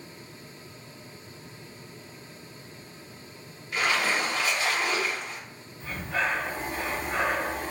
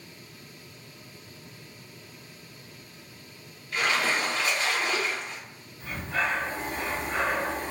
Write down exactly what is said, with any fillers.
(no speech)